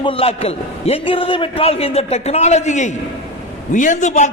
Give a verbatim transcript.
முல்லாக்கள் எங்கிருந்து பெற்றார்கள் இந்த டெக்னாலஜியை வியந்து பார்க்க